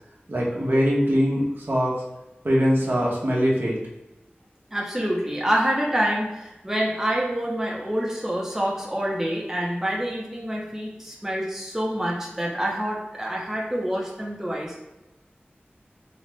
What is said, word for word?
like wearing clean socks prevents uh, smelly feet. Absolutely. I had a time when I wore my old so- socks all day, and by the evening, my feet smelled so much that I had I had to wash them twice.